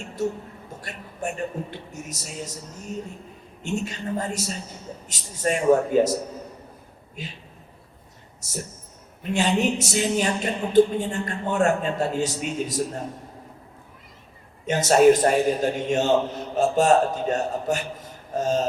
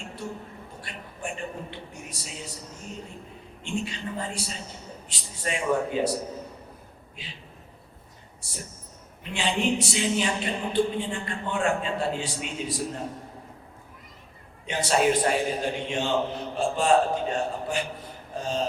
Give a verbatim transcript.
itu bukan pada untuk diri saya sendiri. Ini karena Marisa juga, istri saya luar biasa. Ya, menyanyi saya niatkan untuk menyenangkan orang yang tadinya sedih jadi senang. Yang sayur-sayur yang tadinya apa tidak apa. Uh,